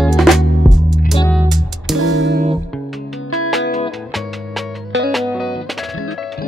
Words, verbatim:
(no speech)